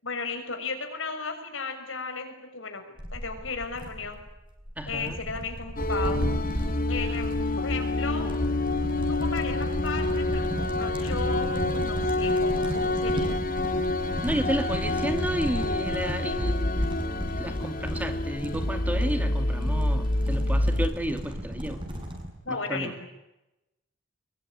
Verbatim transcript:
Bueno, listo. Y yo tengo una duda final, ya lejos, porque bueno, me tengo que ir a una reunión. Eh, sé Ajá. que también estás ocupado. Eh, por ejemplo, ¿tú comprarías las partes de la construcción? No sé, ¿cómo, cómo sería? No, yo te las voy diciendo y, la, y las compras. O sea, te digo cuánto es y la compramos. Te lo puedo hacer yo el pedido, pues te la llevo. No, No es bueno, problema. listo.